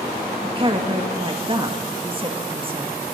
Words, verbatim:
character like that, he said to himself.